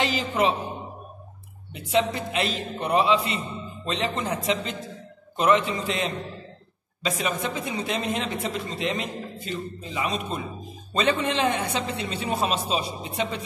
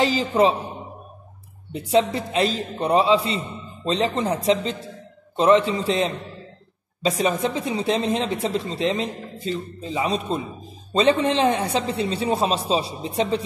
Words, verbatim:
أي قراءة بتثبت أي قراءة فيهم، وليكن هتثبت قراءة المتيامن، بس لو هثبت المتيامن هنا بتثبت المتيامن في العمود كله، وليكن هنا هثبت ال مئتين وخمستاشر بتثبت